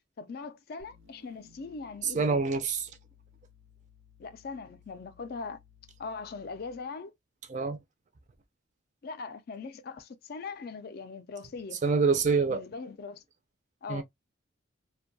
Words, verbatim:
طب نقعد سنة احنا ناسيين يعني ايه سنة دراسة. ونص. لا سنة، ما احنا بناخدها اه عشان الأجازة يعني. اه. لا احنا بنحس اقصد سنة من غير يعني دراسية. سنة دراسية بقى. بالنسبة لي الدراسة. مم. اه.